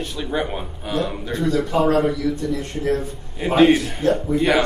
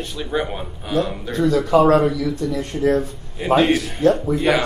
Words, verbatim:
Actually rent one. Um, yep, through the Colorado Youth Initiative. Indeed. Lights. Yep, we've yeah. got